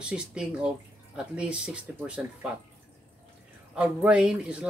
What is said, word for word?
consisting of at least sixty percent fat. A brain is